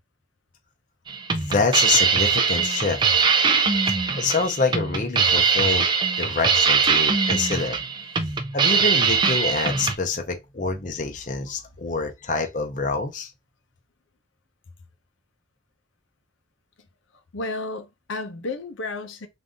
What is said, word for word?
That's a significant shift. It sounds like a really fulfilling direction to consider. Have you been looking at specific organizations or type of roles? Well, I've been browsing